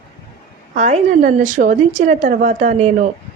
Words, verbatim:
ఆయన నన్ను శోధించిన తర్వాత నేను